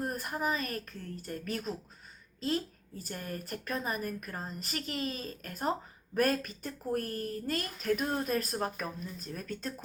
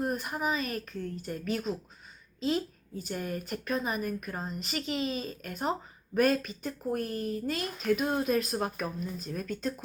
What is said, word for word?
그 산하의 그 이제 미국이 이제 재편하는 그런 시기에서 왜 비트코인이 대두될 수밖에 없는지, 왜 비트코인